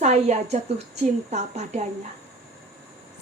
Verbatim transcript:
saya jatuh cinta padanya.